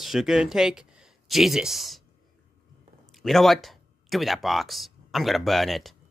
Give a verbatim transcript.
sugar intake. Jesus. You know what? Give me that box. I'm gonna burn it.